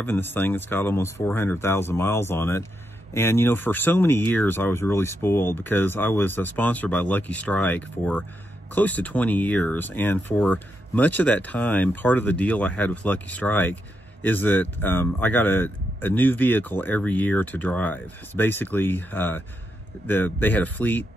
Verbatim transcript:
driving this thing. It's got almost four hundred thousand miles on it. And, you know, for so many years, I was really spoiled because I was uh, sponsored by Lucky Strike for close to twenty years. And for much of that time, part of the deal I had with Lucky Strike is that um, I got a, a new vehicle every year to drive. It's basically, uh, the, they had a fleet